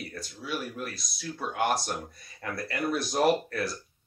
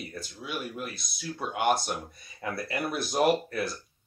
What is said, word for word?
It's really, really super awesome. And the end result is